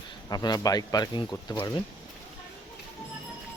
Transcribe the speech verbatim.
আপনারা bike parking করতে পারবেন।